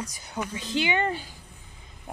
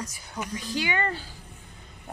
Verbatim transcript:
Over here.